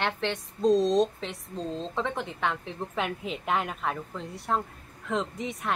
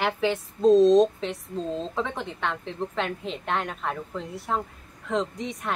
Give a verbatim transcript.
แอป Facebook Facebook ก็ไปกดติดตาม Facebook Fanpage ได้นะคะทุกคนที่ช่อง Herbdie